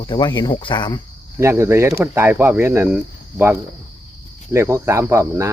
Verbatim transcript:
แต่ว่าเห็นหกสามย่างขึ้นไปเห็นคนตายพ่อเห็นนั่นบอกเลขหกสามพ่อมันนะ